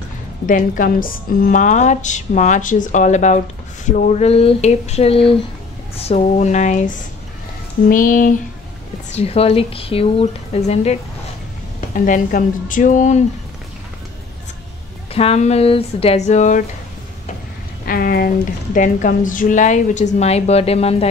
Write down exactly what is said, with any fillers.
Then comes March. March is all about floral. April, so nice. May, it's really cute, isn't it? And then comes June, camels, desert. And then comes July, which is my birthday month.